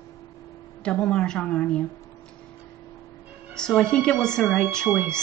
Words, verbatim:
double Marjong on you. So I think it was the right choice.